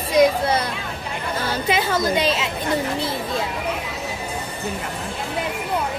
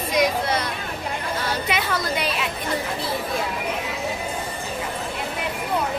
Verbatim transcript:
This is a um, day holiday at Indonesia. And there's more.